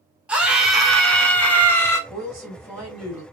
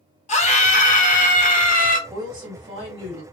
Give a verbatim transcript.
Boil some fine noodles.